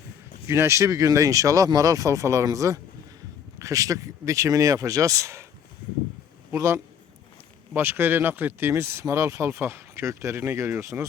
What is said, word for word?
güneşli bir günde inşallah maral falfalarımızı kışlık dikimini yapacağız. Buradan başka yere naklettiğimiz maral falfa köklerini görüyorsunuz.